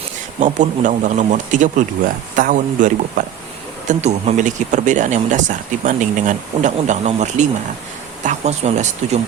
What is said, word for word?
maupun Undang-Undang Nomor tiga puluh dua Tahun dua ribu empat tentu memiliki perbedaan yang mendasar dibanding dengan Undang-Undang Nomor lima Tahun seribu sembilan ratus tujuh